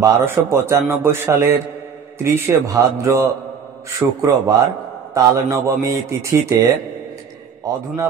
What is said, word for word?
বারোশো পঁচানব্বই সালের ত্রিশে ভাদ্র শুক্রবার তাল নবমী তিথিতে অধুনা